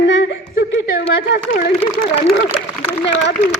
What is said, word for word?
सुखी ठेव माझ्या सोळंकी सरांना. धन्यवाद.